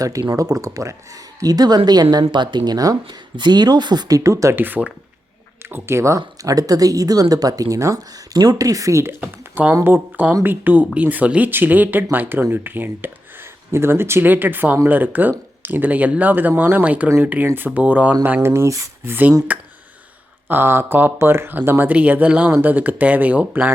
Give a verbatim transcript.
தேர்ட்டீனோட கொடுக்க போகிறேன். இது வந்து என்னன்னு பார்த்தீங்கன்னா zero fifty two thirty four ஓகேவா. அடுத்தது இது வந்து பார்த்தீங்கன்னா நியூட்ரிஃபீட் காம்போ காம்பி டூ அப்படின்னு சொல்லி சிலேட்டட் மைக்ரோ நியூட்ரியன்ட். இது வந்து சிலேட்டட் ஃபார்மில் இருக்குது. இதில் எல்லா விதமான micro nutrients boron, manganese, zinc, copper அந்த மாதிரி எதெல்லாம் வந்து அதுக்கு தேவையோ பிளான்ட்